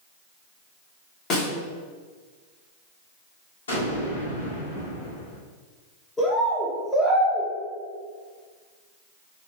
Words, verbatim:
(no speech)